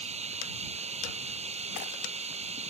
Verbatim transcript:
(no speech)